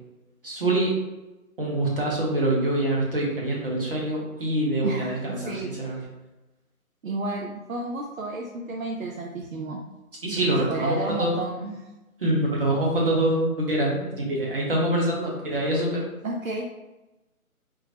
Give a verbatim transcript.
Zuli, un gustazo, pero yo ya me estoy cayendo el sueño y debo ir a descansar, Sí, sinceramente. igual, fue un gusto, es un tema interesantísimo Y sí, y lo se podría retomamos hablar un cuando, montón. lo retomamos cuando tú, tú quieras. Así que ahí estamos conversando, que te vaya súper. Ok.